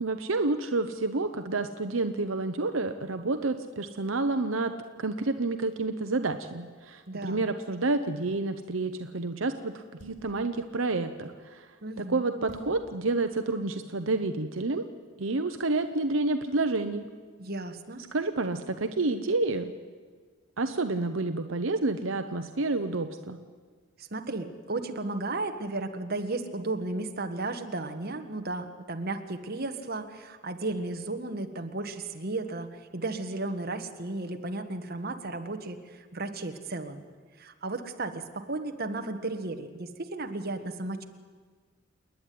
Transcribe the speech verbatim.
Вообще лучше всего, когда студенты и волонтеры работают с персоналом над конкретными какими-то задачами. Да. Например, обсуждают идеи на встречах или участвуют в каких-то маленьких проектах. Такой Мгм. вот подход делает сотрудничество доверительным и ускоряет внедрение предложений. Ясно. Скажи, пожалуйста, какие идеи особенно были бы полезны для атмосферы и удобства? Смотри, очень помогает, наверное, когда есть удобные места для ожидания, ну да, там мягкие кресла, отдельные зоны, там больше света и даже зеленые растения или понятная информация о работе врачей в целом. А вот, кстати, спокойные тона в интерьере действительно влияют на самочувствие?